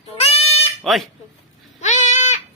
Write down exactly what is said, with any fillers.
Ôi